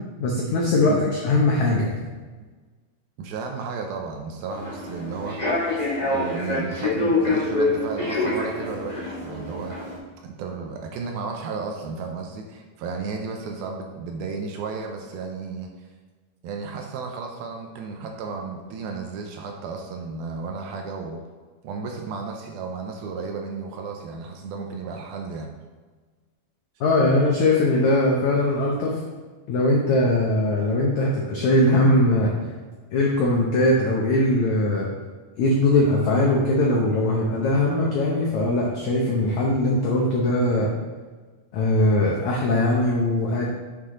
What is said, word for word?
بس في نفس الوقت مش اهم حاجة. مش اهم حاجه طبعا الصراحه، بس اللي هو ال- بخاف ما تاخدش رد فعل اوفر ولا حلو ولا وحش، فاللي هو انت اكنك ما عملتش حاجه اصلا، فاهم قصدي؟ فيعني هي دي بس اللي ساعات بت- بتضايقني شويه، بس يعني يعني حاسس انا خلاص فعلا ممكن حتى ما ابتدي ما انزلش حتى اصلا ولا حاجه و... وانبسط مع نفسي او مع الناس القريبه مني وخلاص، يعني حاسس ده ممكن يبقى الحل يعني. اه يعني انا شايف ان ده فعلا الطف. لو انت لو انت هتبقى شايل هم ايه الكومنتات او ايه ال- ايه ردود الافعال وكده، لو لو هيبقى ده همك يعني، فلا شايف ان الحل اللي انت قلته ده آه، احلى يعني.